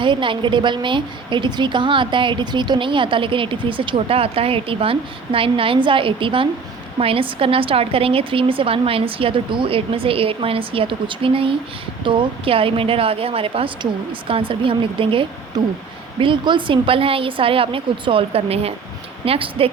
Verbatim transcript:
Nine के table में eighty three कहाँ आता है, एटी थ्री तो नहीं आता, लेकिन एटी थ्री से छोटा आता है एटी वन। नाइन नाइन ज़ा एटी वन, माइनस करना स्टार्ट करेंगे। थ्री में से वन माइनस किया तो टू, एट में से एट माइनस किया तो कुछ भी नहीं, तो क्या रिमाइंडर आ गया हमारे पास टू। इसका आंसर भी हम लिख देंगे टू। बिल्कुल सिंपल हैं ये सारे, आपने खुद सॉल्व करने हैं। नेक्स्ट देख